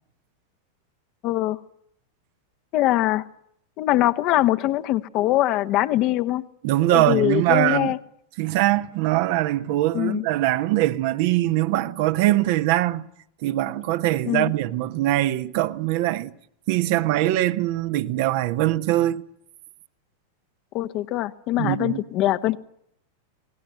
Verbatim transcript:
Ừ. Thế là nhưng mà nó cũng là một trong những thành phố à, đáng để đi đúng không? Đúng Tại rồi, nếu vì tôi mà nghe. chính xác nó là thành phố Ừ. rất là đáng để mà đi. Nếu bạn có thêm thời gian thì bạn có thể Ừ. ra biển một ngày cộng với lại đi xe máy lên đỉnh đèo Hải Vân chơi. Ôi thế cơ à? Nhưng mà Hải Vân Ừ. thì đẹp Hải Vân